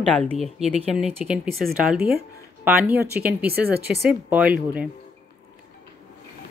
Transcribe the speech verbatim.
डाल दिए। ये देखिए हमने चिकन पीसेस डाल दिए। पानी और चिकन पीसेस अच्छे से बॉईल हो रहे हैं।